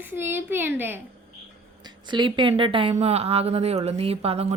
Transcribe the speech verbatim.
Sleep ചെയ്യണ്ടേ? Sleep ചെയ്യേണ്ട time ആകുന്നതേ ഉള്ളൂ. നീ ഇപ്പം അതങ്ങോട്ട്